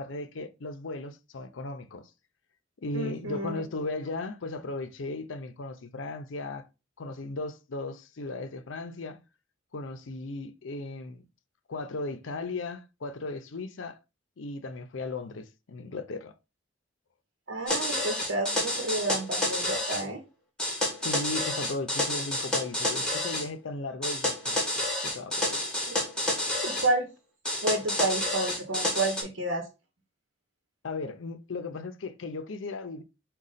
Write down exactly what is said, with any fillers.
de que los vuelos son económicos. Y yo cuando Ujú. estuve allá, pues aproveché y también conocí Francia, conocí dos, dos ciudades de Francia, conocí eh, cuatro de Italia, cuatro de Suiza y también fui a Londres, en Inglaterra. Ay, pues te das una gran parte acá, ¿eh? Sí, pues aproveché esos cinco países. Ese viaje tan largo de que tocaba aprovechar. ¿Y cuál fue tu país favorito? ¿Con cuál te quedaste? A ver, mm, lo que pasa es que, que yo quisiera vivir